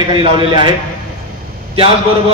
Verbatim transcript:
ठिकाणी लावलेले आहेत. त्याचबरोबर